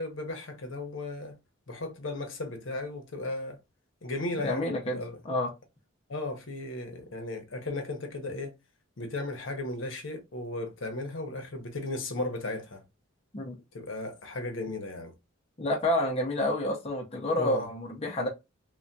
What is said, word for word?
ببيعها كده وبحط بقى المكسب بتاعي وبتبقى جميلة يعني جميلة كده، بتبقى آه. اه في يعني اكنك انت كده ايه بتعمل حاجة من لا شيء وبتعملها والاخر بتجني الثمار بتاعتها، إمم. تبقى حاجة جميلة يعني. لأ فعلًا جميلة أوي أصلًا والتجارة اه مربحة.